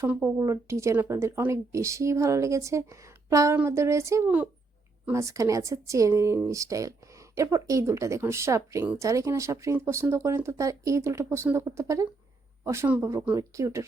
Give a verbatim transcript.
সম্পূর্ণগুলোর design আপনাদের অনেক বেশি ভালো লেগেছে। ফ্লাওয়ার মধ্যে রয়েছে এবং মাঝখানে আছে চেন স্টাইল। এরপর এই দুলটা দেখুন শার্প রিং, যারা এখানে শার্প রিং পছন্দ করেন তো তার এই দুলটা পছন্দ করতে পারেন। অসম্ভব রকমের কিউট